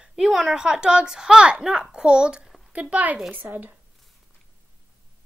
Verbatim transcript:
We want our hot dogs hot, not cold. Goodbye, they said.